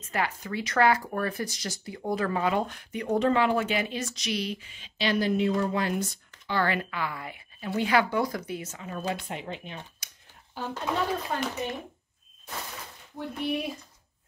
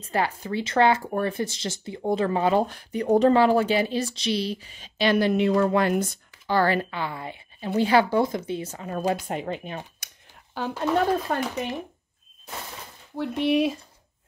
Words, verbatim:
it's that three track, or if it's just the older model. The older model again is G, and the newer ones are an I. And we have both of these on our website right now. Um, another fun thing would be